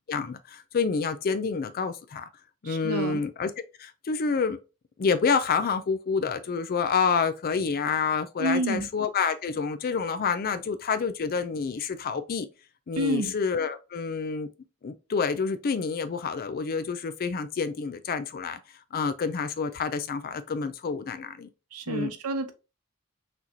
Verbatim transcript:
一样的，所以你要坚定地告诉他。是的。嗯，而且就是也不要含含糊糊的，就是说，“啊，可以啊，回来再嗯。说吧”这种。这种的话，那就他就觉得你是逃避，你嗯。是嗯，对，就是对你也不好的。我觉得就是非常坚定地站出来，呃，跟他说他的想法的根本错误在哪里。是，嗯。说得特